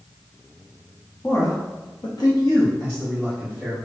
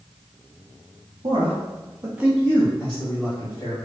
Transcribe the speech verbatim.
Laura, what think you? Asked the reluctant fair